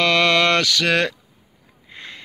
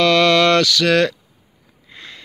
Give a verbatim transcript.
し